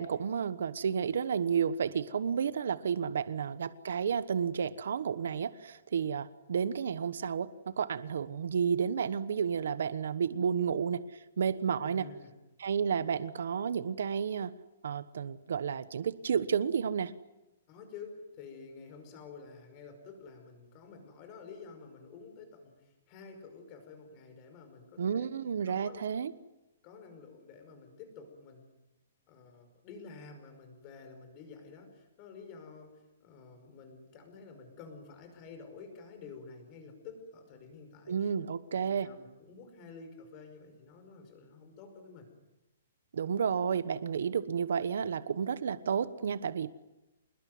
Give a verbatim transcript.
Cũng, ơ, g suy nghĩ rất là nhiều. Vậy thì không biết á là khi mà bạn, ờ, gặp cái, a, tình trạng khó ngủ này á, thì, ờ, đến cái ngày hôm sau á, nó có ảnh hưởng gì đến bạn hông? Ví dụ như là bạn, à, bị buồn ngủ nè, mệt mỏi nè, Ừm. hay là bạn có những cái, ơ, ờ, t gọi là, những cái triệu chứng gì hông nè? Có chứ, thì ngày hôm sau là ngay lập tức là mình có mệt mỏi, đó là lý do mà mình uống tới tận hai cữ cà phê một ngày để mà mình có thể Ừm, ra có thế. có năng lượng để mà mình tiếp tục mình, ờ, đi làm và mình về là mình đi dạy đó. Đó là lý do, ờ, mình cảm thấy là mình cần phải thay đổi cái điều này ngay lập tức ở thời điểm hiện tại. Ừm, ô Ngày kê. nào mình cũng uống hai ly cà phê như vậy thì nó nó thực sự là nó hông tốt đối với mình. Đúng rồi, bạn nghĩ được như vậy á là cũng rất là tốt nha, tại vì